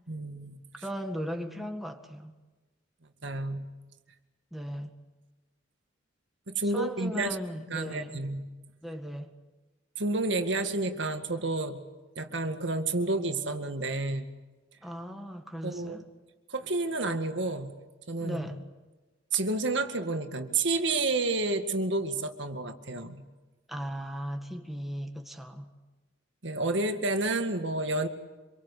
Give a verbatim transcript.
음, 그런 노력이 필요한 것 같아요. 맞아요. 네. 그 중독 수아님은, 얘기하시니까, 네. 네. 네네. 중독 얘기하시니까 저도 약간 그런 중독이 있었는데, 아, 그러셨어요? 또 커피는 아니고, 저는 네. 지금 생각해보니까 티비 중독이 있었던 것 같아요. 아, 티비, 그쵸. 네, 어릴 때는 뭐